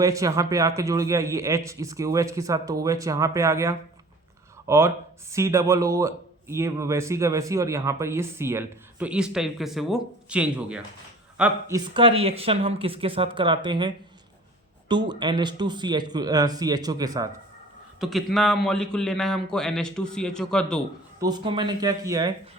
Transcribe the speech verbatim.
H यहाँ पे आके जुड़ गया, ये एच इसके ओ एच के साथ, तो ओ एच यहाँ पे आ गया, और सी डबल ओ ये वैसी का वैसी, और यहाँ पर ये सी एल, तो इस टाइप के से वो चेंज हो गया। अब इसका रिएक्शन हम किसके साथ कराते हैं, to N H two C H C H O के साथ। तो कितना मॉलिक्यूल लेना है हमको, N H two C H O का दो, तो उसको मैंने क्या किया है,